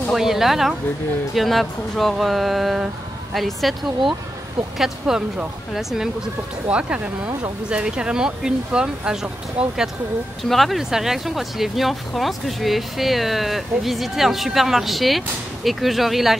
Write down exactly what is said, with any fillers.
Vous voyez là, là, il y en a pour genre, euh, allez, sept euros pour quatre pommes, genre. Là, c'est même c'est pour trois carrément. Genre, vous avez carrément une pomme à genre trois ou quatre euros. Je me rappelle de sa réaction quand il est venu en France, que je lui ai fait euh, visiter un supermarché et que genre il a